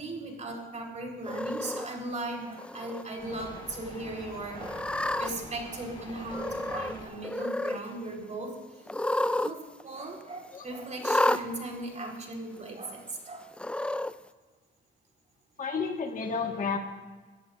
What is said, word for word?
without proper clothing. So I'd like I, I'd love to hear your perspective on how to find a middle ground where both truthful reflection and timely action coexist. Finding the middle ground